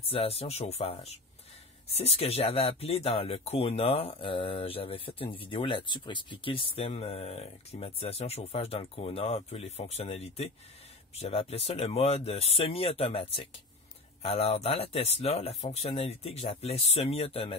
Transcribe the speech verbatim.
climatisation, chauffage. C'est ce que j'avais appelé dans le Kona, euh, j'avais fait une vidéo là-dessus pour expliquer le système euh, climatisation, chauffage dans le Kona, un peu les fonctionnalités. J'avais appelé ça le mode semi-automatique. Alors, dans la Tesla, la fonctionnalité que j'appelais semi-automatique,